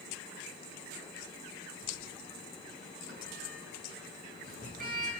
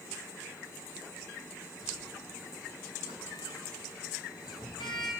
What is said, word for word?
(no speech)